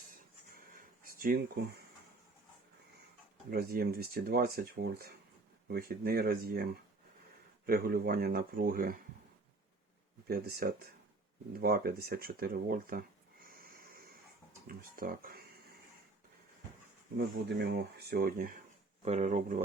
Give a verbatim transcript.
стінку. Роз'єм двісті двадцять вольт, вихідний роз'єм, регулювання напруги п'ятдесят два - п'ятдесят чотири вольта. Ось так. Ми будемо його сьогодні перероблювати.